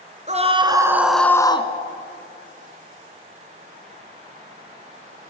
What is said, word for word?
(no speech)